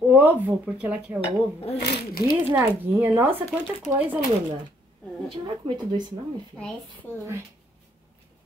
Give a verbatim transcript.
Ovo, porque ela quer ovo. Bisnaguinha. Nossa, quanta coisa, Luna. A gente não vai comer tudo isso não, minha filha? Vai sim. Ai.